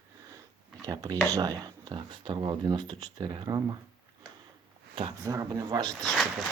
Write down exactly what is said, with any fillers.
яке приїжджає. Так, Star Wow дев'яносто чотири грама. Так, зараз будемо важити, що таке